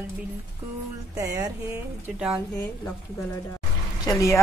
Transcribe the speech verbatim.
बिल्कुल तैयार है। जो दाल है, लौकी वाला दाल। चलिए